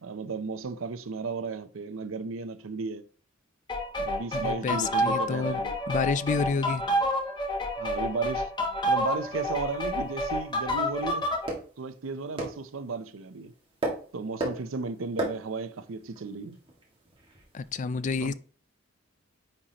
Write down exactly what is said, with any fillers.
अ, मतलब मौसम काफी सुनहरा हो रहा है यहाँ पे, ना गर्मी है ना ठंडी है। बीस बाईस डिग्री बेस्ट, ये टेम्परेचर है। तो बारिश भी हो रही होगी। हाँ अभी बारिश, मतलब बारिश कैसा हो रहा है ना कि जैसी गर्मी हो रही है सूरज तेज हो रहा है, बस उस वक्त बारिश हो जा रही है, तो मौसम फिर से मेंटेन रह रहा है, हवाएं काफी अच्छी चल रही है। अच्छा, मुझे तो ये